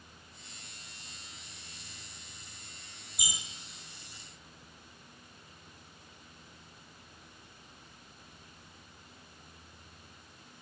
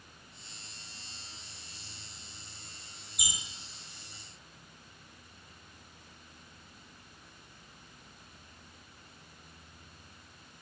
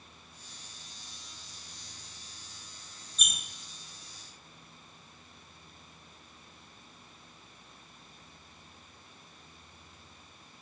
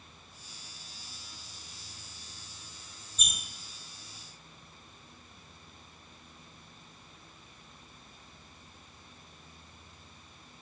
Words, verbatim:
(no speech)